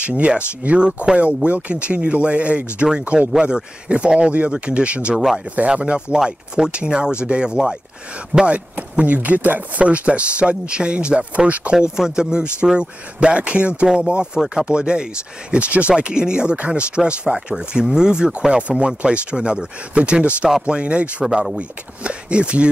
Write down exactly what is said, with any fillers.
Yes, your quail will continue to lay eggs during cold weather if all the other conditions are right, if they have enough light, fourteen hours a day of light. But when you get that first, that sudden change, that first cold front that moves through, that can throw them off for a couple of days. It's just like any other kind of stress factor. If you move your quail from one place to another, they tend to stop laying eggs for about a week. If you